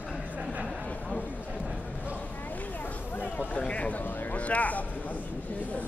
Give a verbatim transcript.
ホットメンソーだ。おっしゃ。